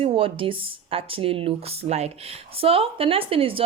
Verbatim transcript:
see what this actually looks like. So the next thing is just